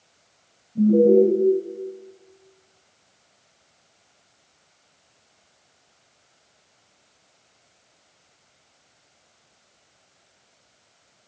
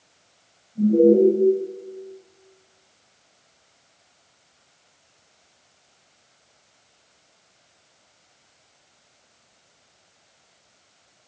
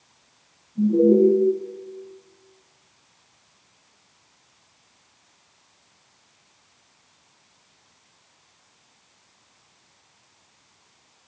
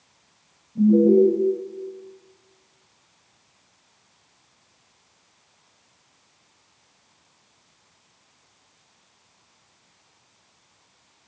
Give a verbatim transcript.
(no speech)